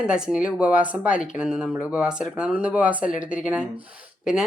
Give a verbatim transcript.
എന്താ വെച്ചിട്ടുണ്ടെങ്കിൽ ഉപവാസം പാലിക്കണം. നമ്മൾ ഉപവാസം എടുക്കണം. നമ്മളൊന്ന് ഉപവാസം അല്ലേ എടുത്തിരിക്കണേ. പിന്നെ